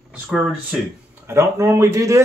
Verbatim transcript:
square root of two. I don't normally do this.